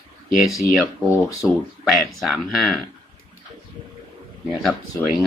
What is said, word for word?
เจ ซี โอ สูตรแปดสามห้าเนี่ยครับสวย